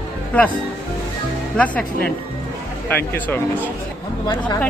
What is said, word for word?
Plus plus excellent. Thank you so much. हम तुम्हारे साथ